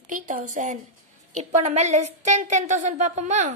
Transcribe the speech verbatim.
fifty thousand. இப்போ நம்ம less than ten thousand பாப்போமா?